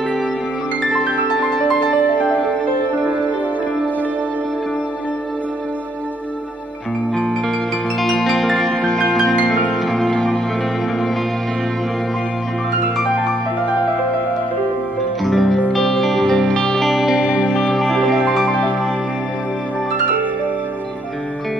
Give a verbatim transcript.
(no speech)